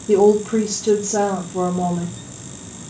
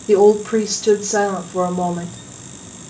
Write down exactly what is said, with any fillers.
The old priest stood silent for a moment.